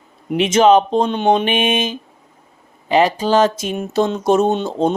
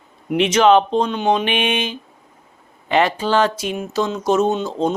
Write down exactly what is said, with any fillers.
নিজ আপন মনে একলা চিন্তন করুন।